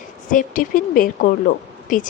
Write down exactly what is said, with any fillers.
Safety pin বের করলো। পিছনে